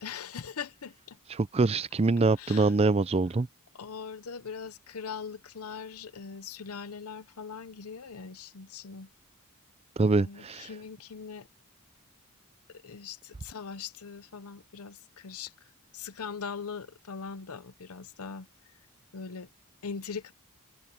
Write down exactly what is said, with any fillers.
Çok karıştı. Kimin ne yaptığını anlayamaz oldum. Orada biraz krallıklar, e, sülaleler falan giriyor ya işin içine. Tabii. Yani kimin kimle e, işte savaştığı falan biraz karışık. Skandallı falan da o biraz daha böyle entrika.